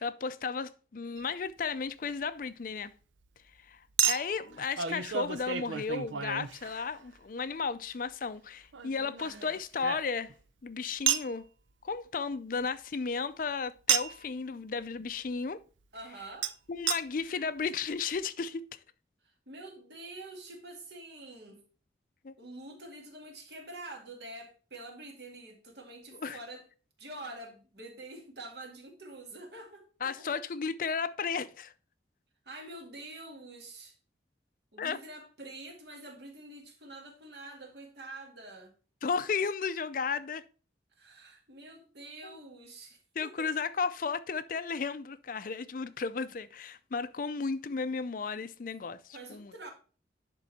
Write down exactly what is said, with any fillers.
ela postava majoritariamente coisas da Britney, né? Aí, as oh, cachorros dela morreu, o gato, sei lá, um animal de estimação. Oh, e ela postou a história do bichinho, contando do nascimento até o fim do, da vida do bichinho. Uh-huh. Uma gif da Britney cheia de glitter. Meu Deus, tipo assim... O luto ali totalmente quebrado, né? Pela Britney ali, totalmente fora de hora. Britney tava de intrusa. A sorte que o glitter era preto. Ai, meu Deus! O glitter era preto, mas a Britney ali, tipo, nada com nada, coitada. Tô rindo, jogada. Meu Deus! Se eu cruzar com a foto, eu até lembro, cara. Eu juro pra você. Marcou muito minha memória esse negócio. Faz tipo, um tra...